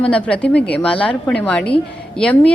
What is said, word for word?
ಪ್ರತಿಮೆಗೆ ಮಾಲಾರ್ಪಣೆ ಮಾಡಿ ಎಂ